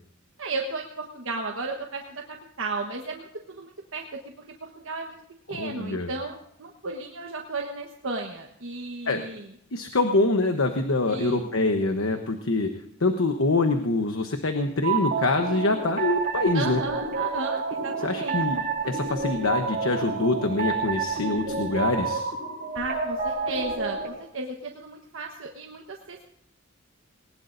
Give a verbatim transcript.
Aí eu tô em Portugal agora, eu tô perto da capital, mas é muito tudo muito perto aqui, porque Portugal é muito pequeno, Olha. então num pulinho eu já tô ali na Espanha. É, E isso que é o bom, né, da vida sim. europeia, né, porque tanto ônibus, você pega um trem no caso e já tá em outro país, né. Aham, aham, Você acha exatamente. que essa facilidade te ajudou também a conhecer outros lugares? Ah, com certeza, com certeza. Aqui é tudo muito fácil e muito acessível.